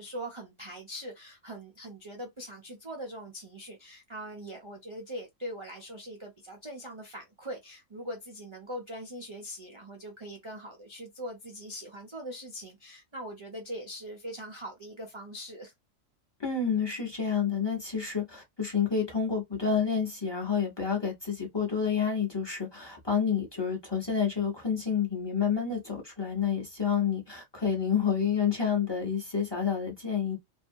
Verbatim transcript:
说很排斥，很很觉得不想去做的这种情绪。然后也我觉得这也对我来说是一个比较正向的反馈，如果自己能够专心学习，然后就可以更好的去做自己喜欢做的事情，那我觉得这也是非常好的一个方式。嗯，是这样的。那其实就是你可以通过不断的练习，然后也不要给自己过多的压力，就是帮你就是从现在这个困境里面慢慢的走出来。那也希望你可以灵活运用这样的一些小小的建议。